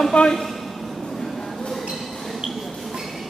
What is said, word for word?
乾杯。